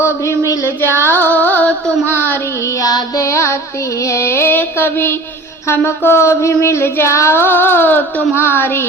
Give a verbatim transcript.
तो भी मिल जाओ तुम्हारी याद आती है, कभी हमको भी मिल जाओ तुम्हारी